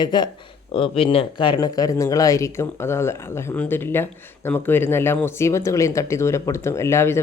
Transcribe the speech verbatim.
ഏക പിന്നെ കാരണക്കാർ നിങ്ങളായിരിക്കും. അത് അൽഹംദുലില്ലാ നമുക്ക് വരുന്ന എല്ലാ മുസീബത്തുകളെയും തട്ടി ദൂരപ്പെടുത്തും. എല്ലാവിധ